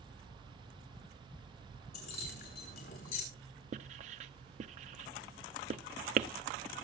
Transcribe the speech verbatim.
(no speech)